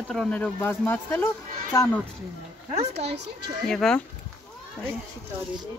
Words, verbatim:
Patronerով բազմացնելով ծանոթ լինեք, հա։ Իսկ այս ինչ է։ Եվա։ Այս չի տարիներ։